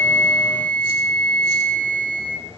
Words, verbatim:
(no speech)